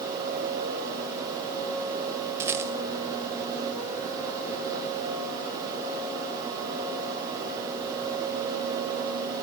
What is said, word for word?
(no speech)